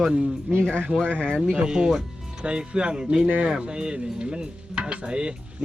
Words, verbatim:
ส่วนมีหัวอาหารมีข้าวโพดใส่เฟื่องมีน้ำใส่นี่มันอาศัย